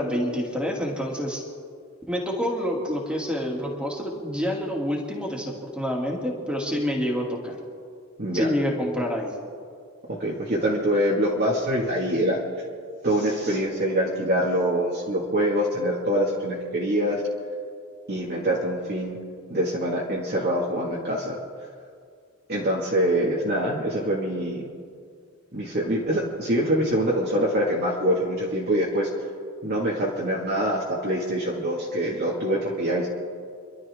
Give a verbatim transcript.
veintitrés, entonces me tocó lo, lo que es el Blockbuster, ya no lo último desafortunadamente, pero sí me llegó a tocar, ya. Sí llegué a comprar ahí. Ok, pues yo también tuve Blockbuster y ahí era toda una experiencia ir a alquilar los, los juegos, tener todas las opciones que querías y meterte un fin de semana encerrado jugando en casa. Entonces, nada, esa fue mi... mi, mi esa, si bien fue mi segunda consola, fue la que más jugué por mucho tiempo y después no me dejaron tener nada hasta PlayStation dos, que lo tuve porque ya